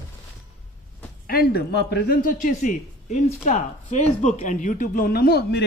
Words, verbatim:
And మా presence వచ్చేసి Insta, Facebook and యూట్యూబ్లో ఉన్నాము. మీరు